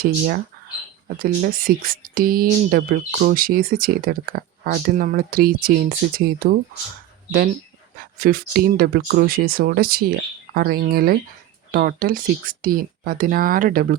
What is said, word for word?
ചെയ്യുക. അതിൽ sixteen double ക്രോഷേസ് ചെയ്തെടുക്കുക. ആദ്യം നമ്മൾ ത്രീ ചെയിൻസ് ചെയ്തു, ദെൻ ഫിഫ്റ്റീൻ ഡബിൾ ക്രോഷേസോടെ ചെയ്യുക. ആ റിങ്ങിൽ ടോട്ടൽ സിക്സ്റ്റീൻ പതിനാറ് ഡബിൾ